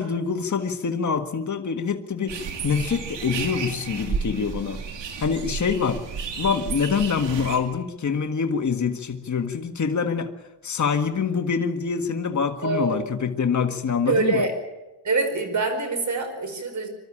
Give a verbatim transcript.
duygusal hislerin altında böyle hep de bir nefret ediyormuşsun gibi geliyor bana. Hani şey var. Ulan neden ben bunu aldım ki? Kendime niye bu eziyeti çektiriyorum? Çünkü kediler hani sahibim bu benim diye seninle bağ kurmuyorlar köpeklerin aksine, anladın mı? Öyle. Evet, e, ben de mesela aşırı